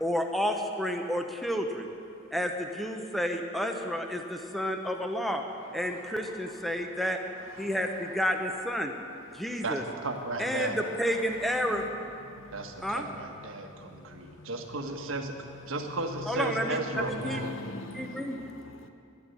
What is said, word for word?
or offspring or children. As the Jews say, Ezra is the son of Allah, and Christians say that he has begotten a son, Jesus. Right and there. The pagan Arab. That's the huh? right there, concrete. Just because it says, just because it Hold says. Hold on, let me, let me keep, keep reading.